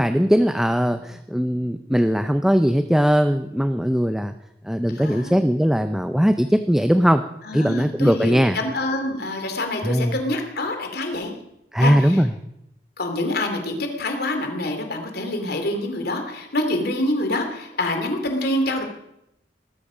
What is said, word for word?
Bài đính chính là, ờ, ừm, mình là hông có gì hết trơn, mong mọi người là, ờ, đừng có nhận xét những cái lời mà quá chỉ trích như vậy, đúng hông? Ý bạn nói Ờ, cũng được "Tui rồi hiểu, nha. cảm ơn, ờ, rồi sau này tui sẽ À. cân nhắc." Đó, đại khái vậy, ha. À, đúng rồi. Còn những ai mà chỉ trích thái quá nặng nề đó, bạn có thể liên hệ riêng với người đó, nói chuyện riêng với người đó, à, nhắn tin riêng trao đổi